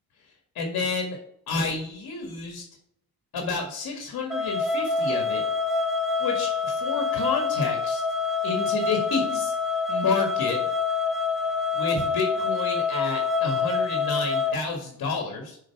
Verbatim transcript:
And then I used about six hundred fifty of it, which for context, in today's market with Bitcoin at one hundred nine thousand dollars